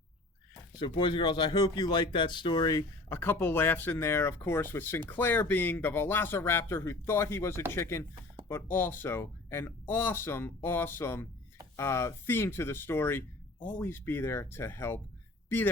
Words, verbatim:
So boys and girls, I hope you liked that story. A couple laughs in there, of course, with Sinclair being the velociraptor who thought he was a chicken, but also an awesome, awesome uh, theme to the story. Always be there to help. Be there.